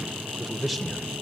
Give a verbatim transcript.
Uwieczniaj.